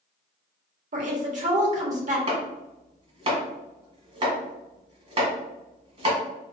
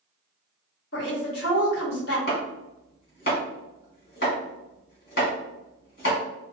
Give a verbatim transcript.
Or if the troll comes back